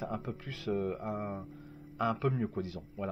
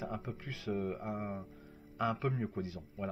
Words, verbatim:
un peu plus, euh, un, un peu mieux quoi, disons. Voilà.